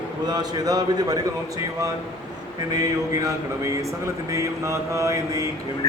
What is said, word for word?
യഥാവിധി പരിക നോക്കുവാൻ എന്നെ യോഗ്യനാക്കണമേ. സകലത്തിൻ്റെയും നാഥായ നീക്കും